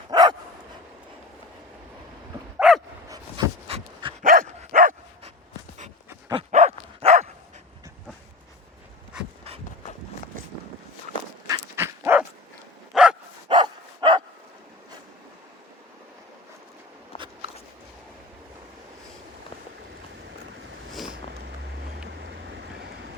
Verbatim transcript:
(no speech)